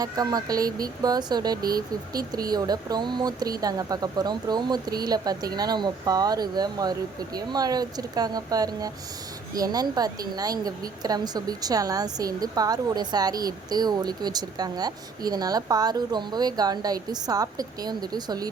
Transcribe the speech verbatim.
வணக்கம் மக்களே, பிக் பாஸோட டே ஃபிஃப்டி த்ரீயோட ப்ரோமோ த்ரீ தாங்க பார்க்க போகிறோம். ப்ரோமோ த்ரீயில் பார்த்தீங்கன்னா நம்ம பாருங்க மறுபடியும் மழை வச்சுருக்காங்க பாருங்கள். என்னன்னு பார்த்தீங்கன்னா இங்கே விக்ரம் சுபிக்ஷாலாம் சேர்ந்து பாருவோட சாரீ எடுத்து ஒழிக்க வச்சுருக்காங்க. இதனால் பாரு ரொம்பவே காண்டாயிட்டு சாப்பிட்டுக்கிட்டே வந்துட்டு சொல்லி